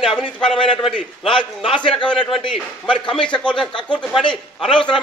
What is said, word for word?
అవినీతిపరమైనటువంటి నాసిరకమైనటువంటి మరి కమిషన్ కోసం కక్కుర్తి పడి అనవసరం